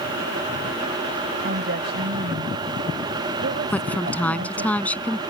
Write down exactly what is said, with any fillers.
But from time to time she complained.